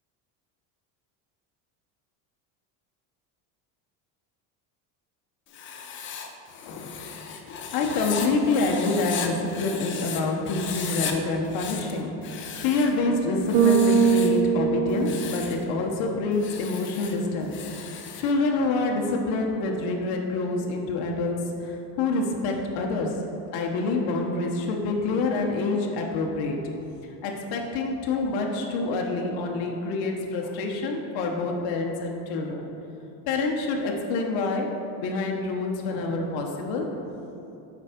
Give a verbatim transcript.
I completely agree that discipline is about teaching rather than punishing. Fear based discipline may create obedience, but it also brings emotional distance. Children who are disciplined with regret grows into adults who respect others. I believe boundaries should be clear and age appropriate. Expecting too much too early only creates frustration for both parents and children. Parents should explain why behind rules whenever possible.